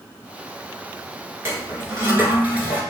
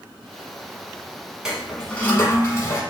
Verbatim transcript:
(no speech)